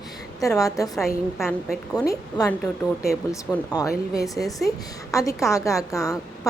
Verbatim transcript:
తర్వాత frying pan పెట్టుకొని one to two table spoon oil వేసేసి అది కాగాక